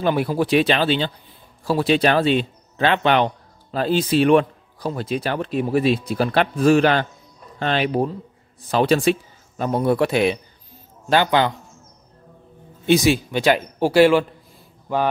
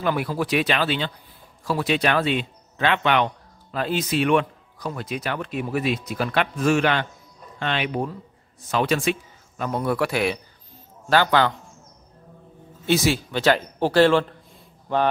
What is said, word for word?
là mình không có chế cháo gì nhá, không có chế cháo gì, ráp vào là easy luôn, không phải chế cháo bất kỳ một cái gì, chỉ cần cắt dư ra hai, bốn, sáu chân xích là mọi người có thể ráp vào easy và chạy ok luôn. Và